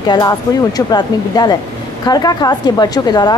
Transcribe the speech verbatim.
कैलाशपुरी उच्च प्राथमिक विद्यालय खरका खास के बच्चों के द्वारा